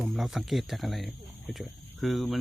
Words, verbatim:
ผมเราสังเกตจากอะไรผู้ช่วยคือมัน